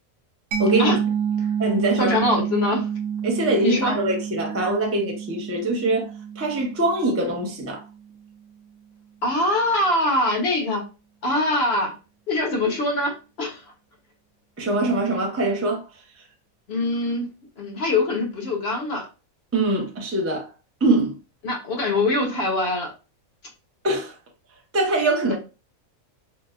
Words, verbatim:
我给你，啊，那你再说。上什么脑子呢？哎，现在已经是换个你说。问题了，反正我再给你个提示，就是它是装一个东西的。啊，那个啊，那叫怎么说呢？什么什么什么？快点说。嗯嗯，它有可能是不锈钢的。嗯，是的。嗯，那我感觉我又猜歪了。但它也有可能